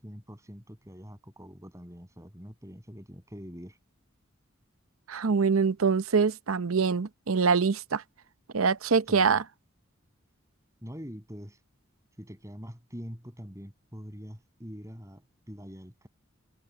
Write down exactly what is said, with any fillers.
cien por ciento que vayas a Cocobuco también, o sea, es una experiencia que tienes que vivir. Ah, bueno, entonces también en la lista. Queda Sí. chequeada. No, y pues si te queda más tiempo también podrías ir a Playa del Carmen.